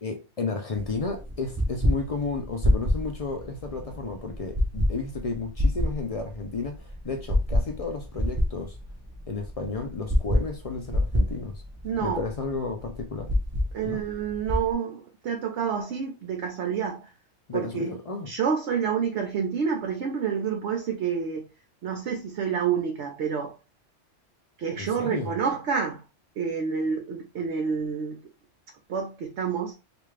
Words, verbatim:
Eh, en Argentina es, es muy común, o se conoce mucho esta plataforma porque he visto que hay muchísima gente de Argentina. De hecho, casi todos los proyectos en español, los Q M suelen ser argentinos. Me No, parece algo particular, ¿no? el- no te ha tocado así de casualidad, De casualidad. porque Ah, yo soy la única argentina, por ejemplo, en el grupo ese que no sé si soy la única, pero que ¿en yo serio? reconozca en el, en el pod que estamos,